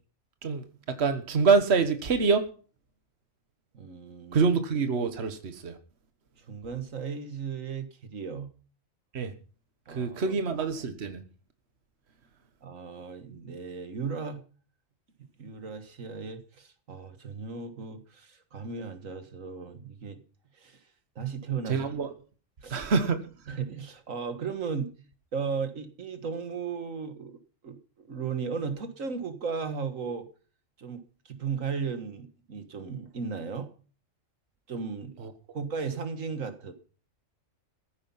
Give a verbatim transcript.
좀 약간 중간 사이즈 캐리어? 음... 그 정도 크기로 자를 수도 있어요. 중간 사이즈의 캐리어. 네, 그 아... 크기만 따졌을 때는. 아, 네, 유라, 유라시아에 아, 전혀 그 감이 안 잡아서 이게 다시 태어나서 제가 한번 어, 그러면 어, 이, 이 동물론이 어느 특정 국가하고 좀 깊은 관련이 좀 있나요? 좀 어, 국가의 상징 같은.